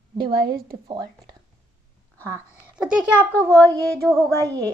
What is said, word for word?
Device default. हाँ तो देखिए आपका वो ये जो होगा ये